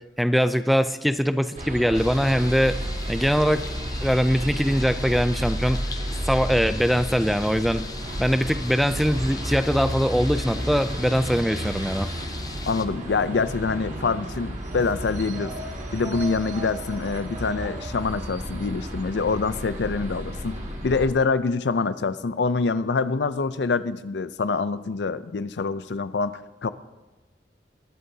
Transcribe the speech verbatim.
Hem birazcık daha skill seti basit gibi geldi bana hem de e, genel olarak yani Metin iki deyince akla gelen bir şampiyon sava- e, bedensel yani o yüzden ben de bir tık bedenselin tiyatroda daha fazla olduğu için hatta beden söylemeyi düşünüyorum yani. Anladım. Ya gerçekten hani farm için bedensel diyebiliriz. Bir de bunun yanına gidersin e, bir tane şaman açarsın iyileştirmeci. Oradan S K R'ni de alırsın. Bir de ejderha gücü şaman açarsın. Onun yanında hayır, bunlar zor şeyler değil şimdi. Sana anlatınca yeni şar oluşturacağım falan. Kap-